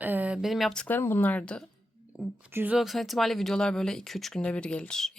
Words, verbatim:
Eee, benim yaptıklarım bunlardı. yüzde doksan itibariyle videolar böyle iki üç günde bir gelir.